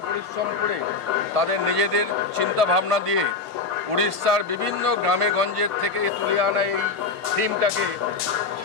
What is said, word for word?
পরিশ্রম করে তাদের নিজেদের চিন্তা ভাবনা দিয়ে উড়িষ্যার বিভিন্ন গ্রামে গঞ্জের থেকে তুলে আনা এই থিমটাকে